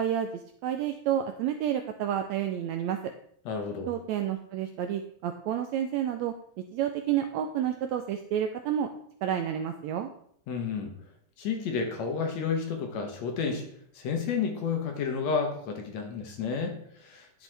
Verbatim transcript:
会や自治会で人を集めている方は頼りになります。なるほど。商店の人でしたり、学校の先生など、日常的に多くの人と接している方も力になりますよ。うんうん。地域で顔が広い人とか商店主、先生に声をかけるのが効果的なんですね。